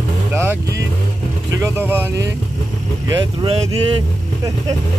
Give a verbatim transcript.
Taki przygotowani. Get ready.